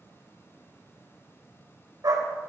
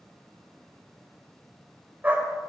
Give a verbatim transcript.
(no speech)